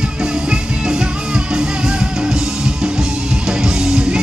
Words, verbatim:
(no speech)